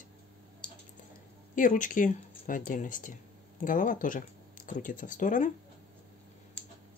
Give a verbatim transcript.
И ручки по отдельности. Голова тоже крутится в стороны.